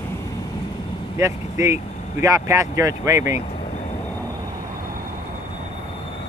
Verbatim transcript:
Yes, you can see, we got passengers waving.